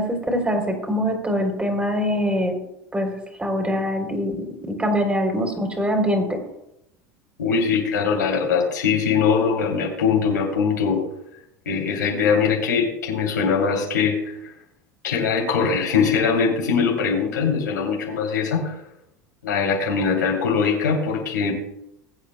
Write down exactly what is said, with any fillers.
Estresarse como de todo el tema de, pues, laboral y, y cambiaríamos mucho de ambiente. Uy, sí, claro, la verdad, sí, sí, no, no, me, me apunto, me apunto. Eh, esa idea, mira que, que me suena más que, que la de correr, sinceramente, si me lo preguntan, me suena mucho más esa, la de la caminata ecológica, porque